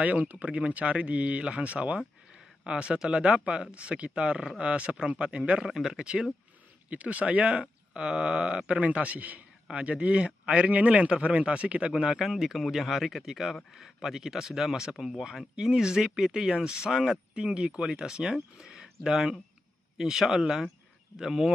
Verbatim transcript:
Saya untuk pergi mencari di lahan sawah. Uh, setelah dapat sekitar uh, seperempat ember, ember kecil, itu saya uh, fermentasi. Uh, jadi airnya ini yang terfermentasi kita gunakan di kemudian hari ketika padi kita sudah masa pembuahan. Ini Z P T yang sangat tinggi kualitasnya dan insya Allah